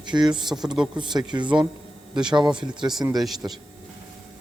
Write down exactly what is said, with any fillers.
iki yüz sıfır dokuz sekiz yüz on dış hava filtresini değiştir.